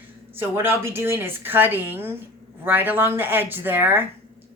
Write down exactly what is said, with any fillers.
So what I'll be doing is cutting right along the edge there.